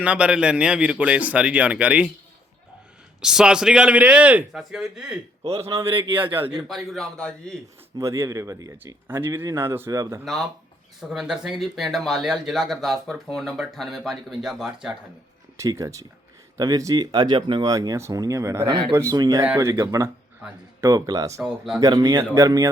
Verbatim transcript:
ਇਹਨਾਂ ਬਾਰੇ ਲੈਣੇ ਆ ਵੀਰ ਕੋਲੇ ਸਾਰੀ ਜਾਣਕਾਰੀ। ਸਤਿ ਸ੍ਰੀ ਅਕਾਲ ਵੀਰੇ। ਸਤਿ ਸ੍ਰੀ ਅਕਾਲ ਵੀਰ ਜੀ। ਹੋਰ ਸੁਣਾਓ ਵੀਰੇ, ਕੀ ਹਾਲ ਚਾਲ ਜੀ? ਭਾਈ ਗੁਰੂ ਰਾਮਦਾਸ ਜੀ। ਵਧੀਆ ਵੀਰੇ, ਵਧੀਆ ਜੀ। ਹਾਂਜੀ ਵੀਰ ਜੀ, ਨਾਂ ਦੱਸੋ ਆਪਦਾ। ਨਾਮ ਸੁਖਵਿੰਦਰ ਸਿੰਘ ਜੀ, ਪਿੰਡ ਮਾਲੇਵਾਲ, ਜ਼ਿਲ੍ਹਾ ਗੁਰਦਾਸਪੁਰ। ਫੋਨ ਨੰਬਰ ਅਠਾਨਵੇਂ ਪੰਜ ਇਕਵੰਜਾ ਬਾਹਠ ਚਾਰ ਅਠਾਨਵੇਂ। ਠੀਕ ਆ ਜੀ। ਤਾਂ ਵੀਰ ਜੀ ਅੱਜ ਆਪਣੇ ਕੋਲ ਆ ਗਈਆਂ ਸੋਹਣੀਆਂ ਵੈੜਾਂ, ਕੁਝ ਸੂਈਆਂ ਕੁਝ ਗੱਬਣਾ। ਹਾਂਜੀ, ਟੌਪ ਕਲਾਸ। ਗਰਮੀਆਂ ਗਰਮੀਆਂ